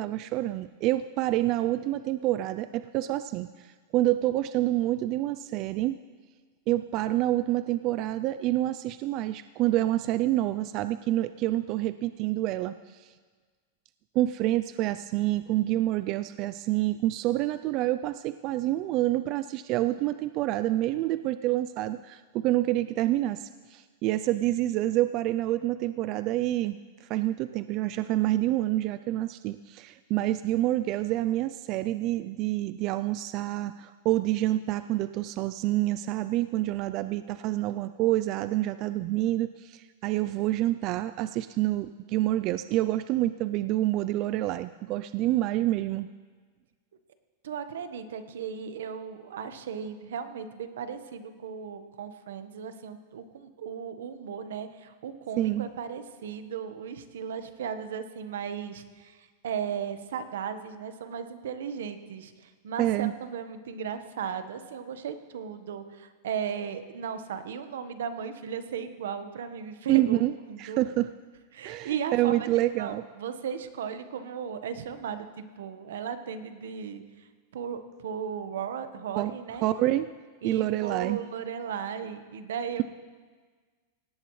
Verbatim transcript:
tava chorando. Eu parei na última temporada, é porque eu sou assim. Quando eu tô gostando muito de uma série, eu paro na última temporada e não assisto mais. Quando é uma série nova, sabe? Que, no, que eu não tô repetindo ela. Com Friends foi assim, com Gilmore Girls foi assim, com Sobrenatural eu passei quase um ano para assistir a última temporada, mesmo depois de ter lançado, porque eu não queria que terminasse. E essa This Is Us eu parei na última temporada e faz muito tempo, já, já faz mais de um ano já que eu não assisti. Mas Gilmore Girls é a minha série de, de, de almoçar ou de jantar quando eu tô sozinha, sabe? Quando o Jonadabi tá fazendo alguma coisa, a Adam já tá dormindo, aí eu vou jantar assistindo Gilmore Girls. E eu gosto muito também do humor de Lorelai, gosto demais mesmo. Tu acredita que eu achei realmente bem parecido com, com Friends, assim, o, o, o humor, né? O cômico Sim. é parecido, o estilo, as piadas assim mais é, sagazes, né? São mais inteligentes. Marcel é. também é muito engraçado, assim, eu gostei de tudo. É, nossa, e o nome da mãe e filha ser igual, pra mim me pegou uhum. muito. E a é muito de, legal. Você escolhe como é chamado, tipo, ela atende de por, por Rory, né? Rory e, e Lorelai. Lorelai. E daí eu